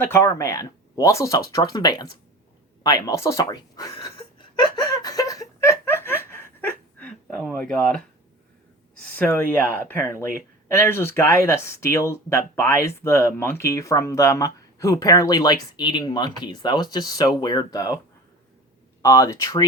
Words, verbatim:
the car man, who also sells trucks and vans. I am also sorry. Oh my god. So yeah, apparently. And there's this guy that steals, that buys the monkey from them, who apparently likes eating monkeys. That was just so weird, though. Uh, the tree